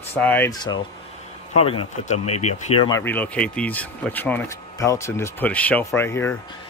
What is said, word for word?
side, so probably going to put them maybe up here. Might relocate these electronics pellets and just put a shelf right here.